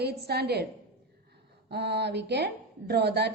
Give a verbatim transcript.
eighth standard. Uh, we can draw that